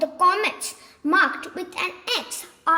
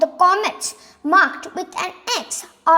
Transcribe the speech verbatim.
The comets marked with an X are